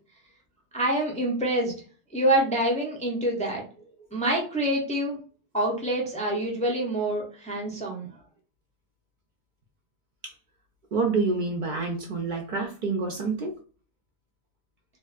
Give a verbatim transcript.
I am impressed you are diving into that. My creative outlets are usually more hands on. What do you mean by hands on, like crafting or something?